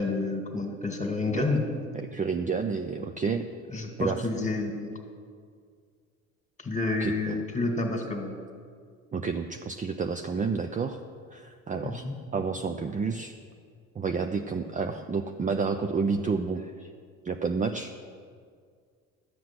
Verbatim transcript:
le comment on appelle ça? Le Rinnegan. Avec le Rinnegan et OK et Je pense la f qu'ils aient qu'ils OK, le donc qu'ils le tabassent quand même. OK, donc tu penses qu'il le tabasse quand même, d'accord. Mmh Alors, mh. avançons un peu plus. On va garder comme alors donc Madara contre Obito, bon, il y a pas de match.